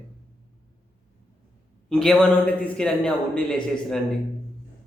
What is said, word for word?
ఇంకేమైనా ఉంటే తీసుకెళ్ళి అన్నీ ఆ ఉండీలు వేసేసిరండి.